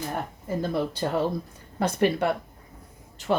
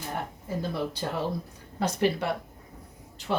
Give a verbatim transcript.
uh, in the motorhome. Must have been about twelve